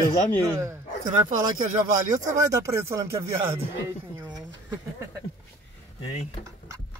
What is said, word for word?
Meus amigos. Você vai falar que é javali ou você vai dar pra eles falando que é viado? De jeito nenhum. Hein?